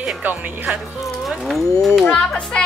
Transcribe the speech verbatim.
เห็นกล่องนี้ค่ะทุกคน